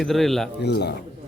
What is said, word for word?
ಇದ್ರೂ ಇಲ್ಲ ಇಲ್ಲ